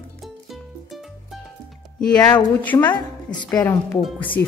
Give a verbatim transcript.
E a última, espera um pouco se